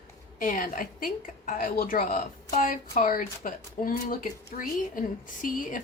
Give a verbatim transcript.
And I think I will draw five cards, but only look at three and see if